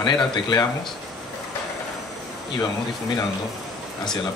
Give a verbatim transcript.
De manera tecleamos y vamos difuminando hacia la